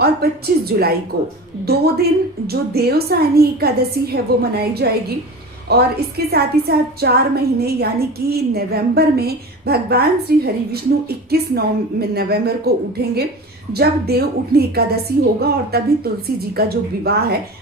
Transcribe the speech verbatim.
और पच्चीस जुलाई को दो दिन जो देवसायनी एकादशी है वो मनाई जाएगी। और इसके साथ ही साथ चार महीने यानी कि नवंबर में भगवान श्री हरि विष्णु इक्कीस नवंबर को उठेंगे, जब देव उठनी एकादशी होगा और तभी तुलसी जी का जो विवाह है